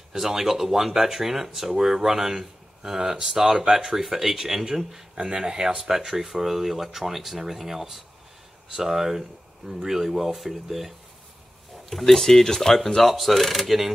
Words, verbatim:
has only got the one battery in it, so we're running uh, starter battery for each engine and then a house battery for the electronics and everything else. So really well fitted there. This here just opens up so that you can get in